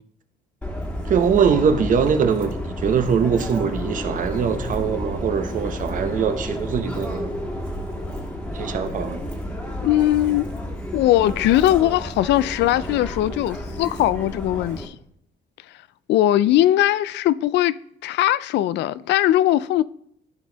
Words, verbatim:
最后问一个比较那个的问题，你觉得说如果父母离，小孩子要插窝吗？或者说小孩子要提出自己的一些想法吗？嗯，我觉得我好像十来岁的时候就有思考过这个问题，我应该是不会插手的，但是如果父母